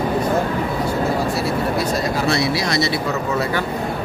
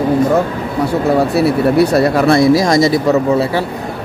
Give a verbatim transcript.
Umroh masuk lewat sini tidak bisa ya, karena ini hanya diperbolehkan